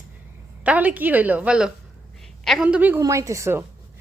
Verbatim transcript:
তাহলে কি হইলো বলো? এখন তুমি ঘুমাইতেছো,